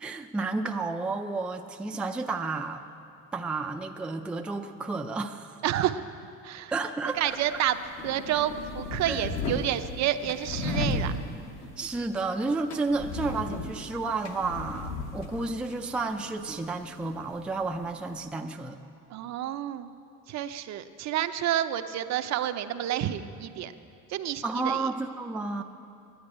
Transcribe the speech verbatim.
难搞哦，我挺喜欢去打打那个德州扑克的。我感觉打德州扑克也是有点也也是室内啦。是的，就是真的正儿八经去室外的话，我估计就是算是骑单车吧。我觉得我还蛮喜欢骑单车的。哦，确实，骑单车我觉得稍微没那么累一点。就你你的哦，真的吗？